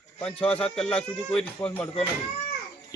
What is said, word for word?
પણ છ સાત કલાક સુધી કોઈ રિસ્પોન્સ મળતો નથી.